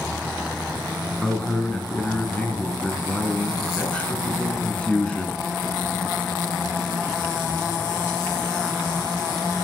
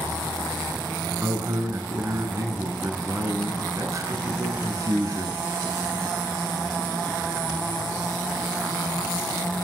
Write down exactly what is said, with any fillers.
outer and inner mingled with violent, inextricable confusion.